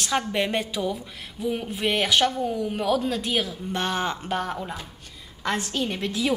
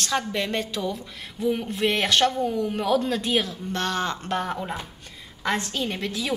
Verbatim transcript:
משחק באמת טוב, ועכשיו הוא מאוד נדיר בעולם. אז הנה, בדיוק.